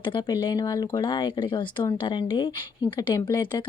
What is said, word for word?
కొత్తగా పెళ్ళైన వాళ్ళు కూడా ఇక్కడికి వస్తూ ఉంటారండి. ఇంకా టెంపుల్ అయితే